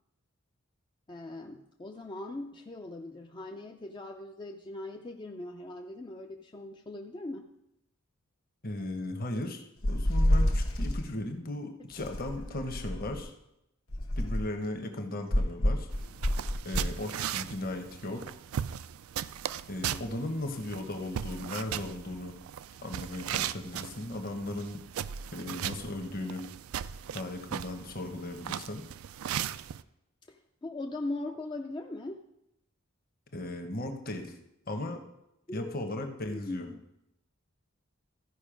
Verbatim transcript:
Eee, o zaman şey olabilir, haneye tecavüzde cinayete girmiyor herhalde, değil mi? Öyle bir şey olmuş olabilir mi? Ee, hayır. O zaman ben küçük bir ipucu vereyim. Bu iki adam tanışıyorlar. Birbirlerini yakından tanıyorlar. Ee, ortada bir cinayet yok. Ee, odanın nasıl bir oda olduğunu, nerede olduğunu anlamaya çalışabilirsin. Adamların e, nasıl öldüğünü daha yakından sorgulayabilirsin. Bu oda morg olabilir mi? Ee, morg değil ama yapı olarak benziyor.